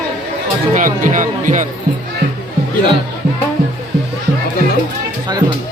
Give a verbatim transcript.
বিহার বিহার বিহার আপনার নাম? সাগর খান।